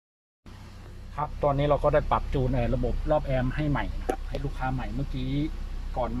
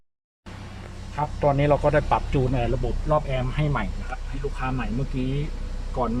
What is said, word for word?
ครับตอนนี้เราก็ได้ปรับจูนระบบรอบแอมให้ใหม่นะครับให้ลูกค้าใหม่เมื่อกี้ก่อน